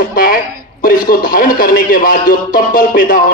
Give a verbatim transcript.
सकता है, पर इसको धारण करने के बाद जो तब्बल पैदा हो